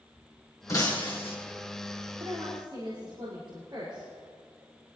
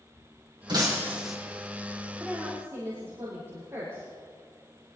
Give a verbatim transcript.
So the house cleanliness is fundamental first.